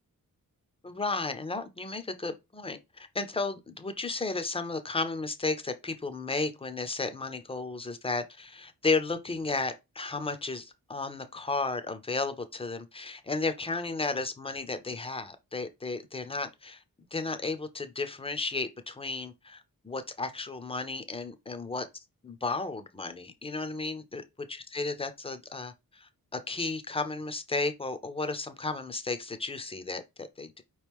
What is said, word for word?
Right, and that you make a good point. And so, would you say that some of the common mistakes that people make when they set money goals is that they're looking at how much is on the card available to them, and they're counting that as money that they have. They they they're not they're not able to differentiate between what's actual money and and what's borrowed money. You know what I mean? Uh, Would you say that that's a a, a key common mistake, or, or what are some common mistakes that you see that that they do?